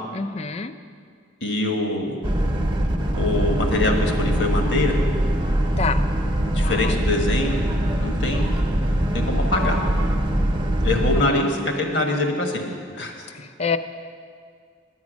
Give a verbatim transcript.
Uhum. E o o material que eu escolhi foi madeira. Tá. Diferente do desenho, não tem, não tem como apagar. Errou o nariz, fica aquele nariz ali pra sempre. É.